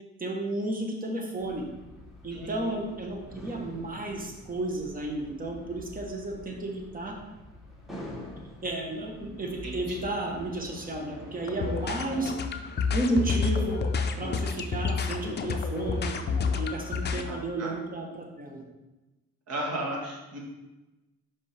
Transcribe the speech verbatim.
ter um uso de telefone. Então, eu não queria mais coisas ainda. Então, por isso que às vezes eu tento evitar é, evitar a mídia social, né? Porque aí é mais um motivo para você ficar na frente do telefone e gastando tempo ali olhando para a tela. Aham.